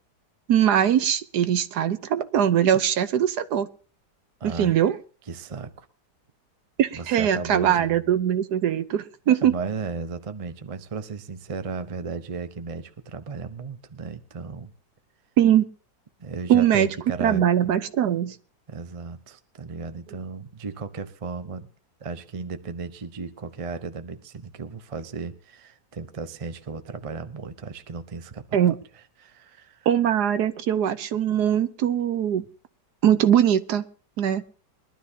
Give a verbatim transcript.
Mas ele está ali trabalhando, ele é o chefe do setor, Ai, entendeu? que saco. Você É, acabou de. trabalha do mesmo jeito. É, mas é, exatamente. Mas para ser sincero, a verdade é que médico trabalha muito, né? Então, Sim, eu o já tenho aqui, médico cara. trabalha bastante. Exato, tá ligado? Então, de qualquer forma, acho que independente de qualquer área da medicina que eu vou fazer, tenho que estar ciente que eu vou trabalhar muito. Acho que não tem É escapatória. uma área que eu acho muito, muito bonita, né?